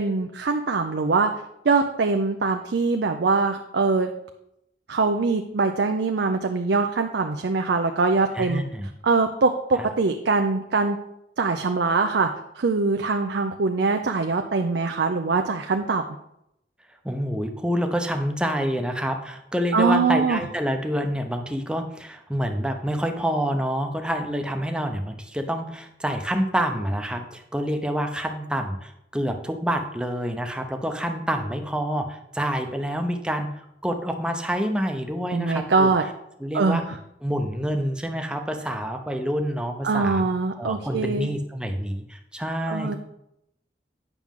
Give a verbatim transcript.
เป็นขั้นต่ำ หรือว่ายอดเต็มตามที่แบบว่า เอ่อ เขามีใบแจ้งหนี้มา มันจะมียอดขั้นต่ำ ใช่ไหมคะ แล้วก็ยอดอเา ต็ม เอ่อ ปก ปกติครับ การ การจ่ายชำระอะค่ะ คือทาง ทางคุณเนี่ยจ่ายยอดเต็มไหมคะ หรือว่าจ่ายขั้นต่ำ? โอ้โฮ พูดแล้วก็ช้ำใจอะนะครับ ก็เรียกอไ๋ด้ว่ารายได้อ แต่ละเดือนเนี่ย บางทีก็เหมือนแบบไม่ค่อยพอเนาะ ก็ทาย เลยทำให้เราเนี่ยบางทีก็ต้องจ่ายขั้นต่ำอะนะครับ ก็เรียกได้ว่าขั้นต่ำเกือบทุกบัตรเลยนะครับ แล้วก็ขั้นต่ำไม่พอ จ่ายไปแล้วมีการกดออกมาใช้ใหม่ด้วยนะครัOh my บ คือgod เขาเรเียกว่าออ หมุนเงิน ใช่ไหมครับ ภาษาวัยรุ่นเนาะ ภาอ๋อ ษา เอ่อ โอเคนเป็นหนี้สมัยนี้ ใช่ เออ